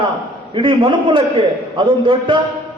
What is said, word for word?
ಇಡೀ ಮನುಕುಲಕ್ಕೆ ಅದೊಂದು ದೊಡ್ಡ